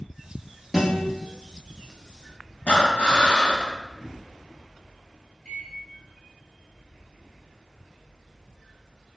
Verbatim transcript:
(no speech)